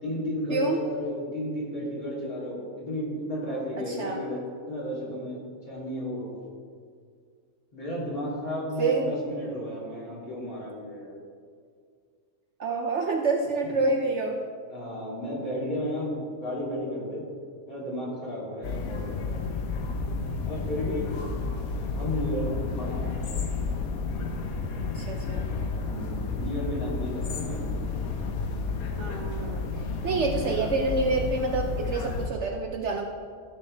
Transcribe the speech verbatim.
तीन तीन गाड़ी क्यों? चला रहे हो, तीन तीन बैठ के गाड़ी चला रहे हो, इतनी इतना ट्रैफिक है, इतनी अच्छा। भीड़ है, इतना रश है, तुम्हें चैन नहीं है। ओहो, मेरा दिमाग खराब, मैं फिर? दस मिनट रोया, मैं कहा क्यों मारा मुझे यार। ओहो, दस मिनट रोई भी हो? आ, मैं बैठ गया, मैं कहा गाड़ी खड़ी कर दे, मेरा दिमाग खराब हो रहा है बैठ बैठ के। और फिर भी हम मिल गए थे, मस्त। अच्छा अच्छा। जीवन में नाम नहीं सकता मैं। हाँ हाँ। नहीं, ये तो सही है फिर, न्यू ईयर पे मतलब इतने सब कुछ होता है तो फिर तो जाना